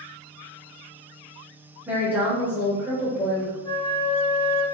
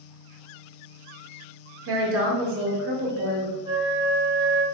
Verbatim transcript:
Mary Dawn was a little crippled boy.